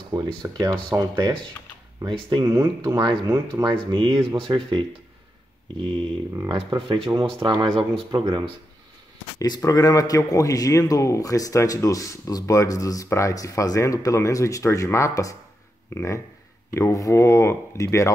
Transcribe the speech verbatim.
escolha. Isso aqui é só um teste, mas tem muito mais, muito mais mesmo a ser feito. E mais pra frente eu vou mostrar mais alguns programas. Esse programa aqui eu corrigindo o restante dos, dos bugs dos sprites e fazendo pelo menos o editor de mapas, né? Eu vou liberar